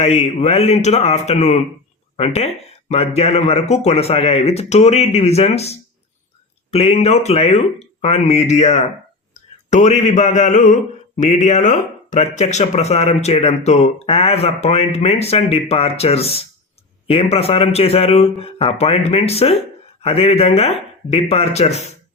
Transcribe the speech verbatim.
Well in to the afternoon అంటే మధ్యాహ్నం వరకు కొనసాగాయి. With Tori divisions playing out live on media. Tori విభాగాలు మీడియాలో ప్రత్యక్ష ప్రసారం చేయడంతో యాజ్ అపాయింట్మెంట్స్ అండ్ డిపార్చర్స్ ఏం ప్రసారం చేశారు? అపాయింట్మెంట్స్, అదేవిధంగా డిపార్చర్స్